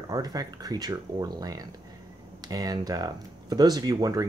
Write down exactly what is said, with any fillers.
artifact, creature, or land. And uh, for those of you wondering